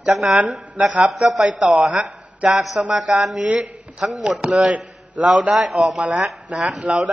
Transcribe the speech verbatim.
จากนั้นนะครับก็ไปต่อฮะจากสมการนี้ทั้งหมดเลยเราได้ออกมาแล้วนะฮะเรา